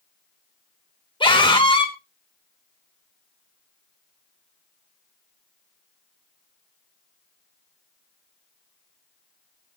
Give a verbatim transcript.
(no speech)